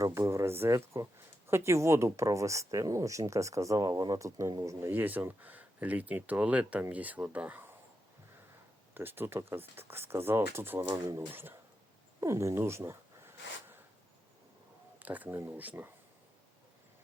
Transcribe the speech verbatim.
Робив розетку. Хотів воду провести. Ну, жінка сказала, вона тут не нужна. Є он літній туалет, там є вода. Тобто тут сказала, тут вона не нужна. Ну, не нужна. Так не нужна.